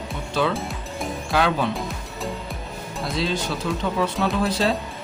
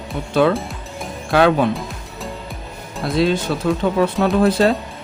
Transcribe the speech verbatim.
উত্তৰ কাৰ্বন। আজিৰ চতুৰ্থ প্ৰশ্নটো হৈছে